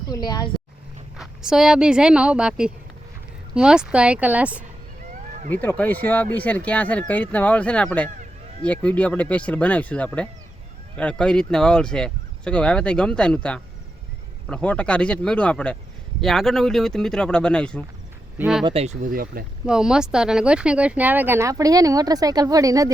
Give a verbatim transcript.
ફૂલે આજ સોયાબીન જાયમાં હો બાકી મસ્ત આઈ ક્લાસ મિત્રો કઈ સોયાબીન છે ને ક્યાં છે ને કઈ રીતના વાવલ છે ને આપણે એક વિડીયો આપણે સ્પેશિયલ બનાવીશું આપણે કઈ રીતના વાવલ છે શું કે વાવે તો ગમતા નહોતા પણ સો ટકા રિઝલ્ટ મળ્યું આપણે એ આગળનો વિડીયો મિત્રો આપણે બનાવીશું એમાં બતાવીશું બધું આપણે બહુ મસ્ત અને ગોઠને ગોઠને આવે ગાને આપણી છે ને મોટરસાઇકલ પડી નથી